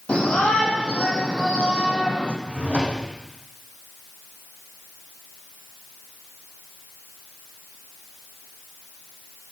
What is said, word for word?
(no speech)